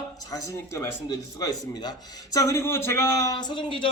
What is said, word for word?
자신있게 말씀드릴 수가 있습니다. 자, 그리고 제가 서준 기자